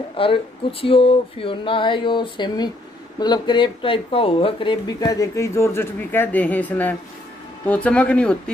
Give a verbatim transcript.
और कुछ यो फियोना है, यो सेमी मतलब क्रेप टाइप का हो है, क्रेप भी कह दे, कई जॉर्जेट भी कह दे हैं इसने, तो चमक नहीं होती।